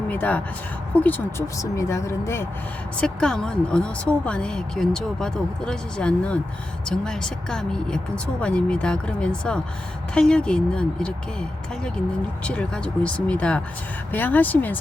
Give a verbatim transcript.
입니다. 폭이 좀 좁습니다. 그런데 색감은 어느 소반에 견주어봐도 떨어지지 않는 정말 색감이 예쁜 소반입니다. 그러면서 탄력이 있는 이렇게 탄력 있는 육지를 가지고 있습니다. 배양하시면서